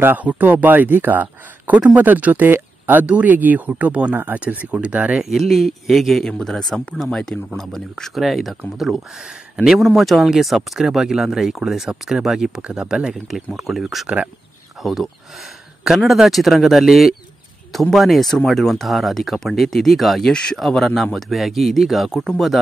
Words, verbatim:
ರ ಹುಟ್ಟುಹಬ್ಬ ಇದೀಗ ಕುಟುಂಬದ ಜೊತೆ ಅದ್ದೂರಿಯಾಗಿ ಹುಟ್ಟುಹಬ್ಬವನ್ನು ಆಚರಿಸಿಕೊಂಡಿದ್ದಾರೆ. ಎಲ್ಲಿ, ಹೇಗೆ ಎಂಬುದರ ಸಂಪೂರ್ಣ ಮಾಹಿತಿ ನೋಡೋಣ ಬನ್ನಿ ವೀಕ್ಷಕರೇ. ಇದಕ್ಕೂ ಮೊದಲು ನೀವು ನಮ್ಮ ಚಾನಲ್ಗೆ ಸಬ್ಸ್ಕ್ರೈಬ್ ಆಗಿಲ್ಲ ಅಂದರೆ ಈ ಕೂಡಲೇ ಸಬ್ಸ್ಕ್ರೈಬ್ ಆಗಿ ಪಕ್ಕದ ಬೆಲ್ ಐಕಾನ್ ಕ್ಲಿಕ್ ಮಾಡ್ಕೊಳ್ಳಿ ವೀಕ್ಷಕರೇ. ಹೌದು, ಕನ್ನಡದ ಚಿತ್ರರಂಗದಲ್ಲಿ ತುಂಬಾನೇ ಹೆಸರು ಮಾಡಿರುವಂತಹ ರಾಧಿಕಾ ಪಂಡಿತ್ ಇದೀಗ ಯಶ್ ಅವರನ್ನ ಮದುವೆಯಾಗಿ ಇದೀಗ ಕುಟುಂಬದ